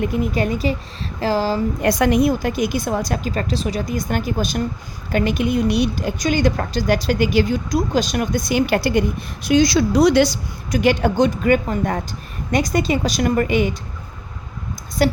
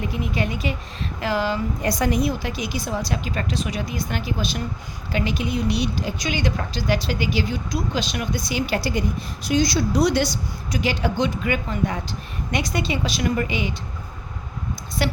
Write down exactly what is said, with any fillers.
लेकिन ये कह लें कि ऐसा नहीं होता कि एक ही सवाल से आपकी प्रैक्टिस हो जाती है। इस तरह के क्वेश्चन करने के लिए you need actually the practice, that's why they give you to question of the same category, so you should do this to get a good grip on that. Next देखिए क्वेश्चन नंबर एट,